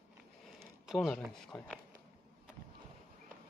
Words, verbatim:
どうなるんですかね。